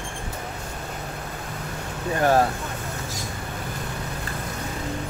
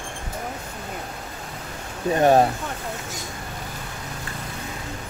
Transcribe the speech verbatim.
Yeah.